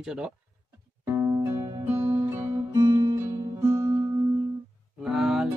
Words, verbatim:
cho đó